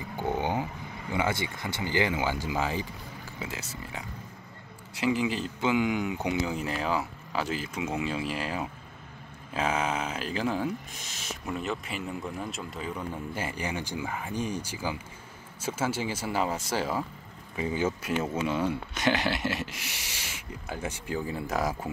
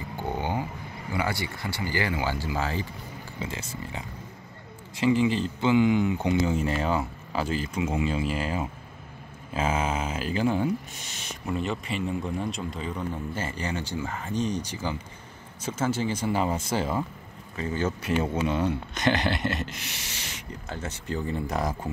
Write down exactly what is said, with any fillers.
있고, 이건 아직 한참, 얘는 완전 많이 됐습니다. 생긴 게 이쁜 공룡이네요. 아주 이쁜 공룡이에요. 야, 이거는 물론 옆에 있는 거는 좀 더 요렇는데, 얘는 지금 많이 지금 석탄청에서 나왔어요. 그리고 옆에 요거는 알다시피 여기는 다